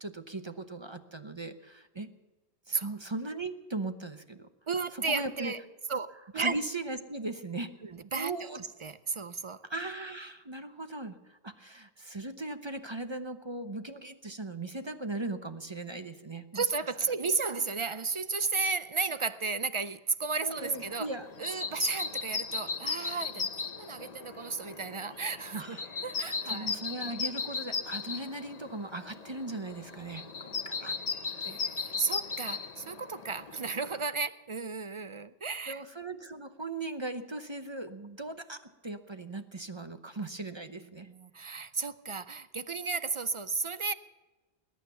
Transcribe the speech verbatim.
ちょっと聞いたことがあったので、え、そそんなにと思ったんですけど、うーってそこがやっぱりやって、そう、はい。激しいらしいですね。うん、で、バーっておお。落として、そうそう。ああ、なるほど。あ、するとやっぱり体のこうムキムキっとしたのを見せたくなるのかもしれないですね、もそうすとやっぱしかしたら。つい見ちゃうんですよね。あの集中してないのかって、なんかい突っ込まれそうですけど、ううん、いや、ーバシャンとかやると、ああみたいな、どんなのあげてんだこの人みたいな。多はい。分それをあげることでアドレナリンとかも上がってるんじゃないですかね。こうガーって。え、そっか、そういうことか。なるほどね。うんうんうんうん。で、おそらくその本人が意図せず、どうだってやっぱりなってしまうのかもしれないですね。もう、そっか、逆にね、なんかそうそう、それで